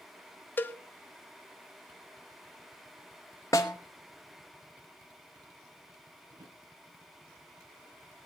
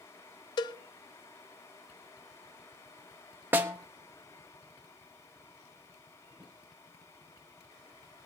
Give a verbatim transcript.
(no speech)